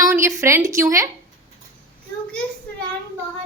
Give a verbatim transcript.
ये फ्रेंड क्यों है? क्योंकि फ्रेंड बहुत